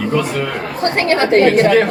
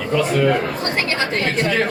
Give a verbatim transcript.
이것을 선생님한테 얘기를